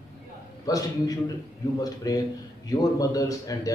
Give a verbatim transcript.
First, you should you must pray your mothers and their